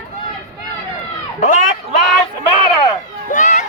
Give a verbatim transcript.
Black Lives Matter! Black